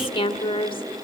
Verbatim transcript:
Scamperers.